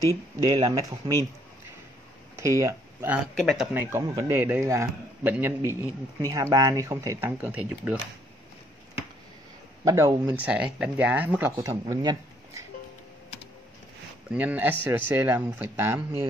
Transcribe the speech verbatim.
tiếp đây là metformin. Thì à, cái bài tập này có một vấn đề, đây là bệnh nhân bị en i hai ba nên không thể tăng cường thể dục được. Bắt đầu mình sẽ đánh giá mức lọc của thận của bệnh nhân. Bệnh nhân ét rờ xê là một phẩy tám mi li